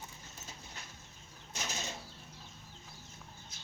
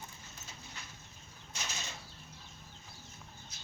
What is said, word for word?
(no speech)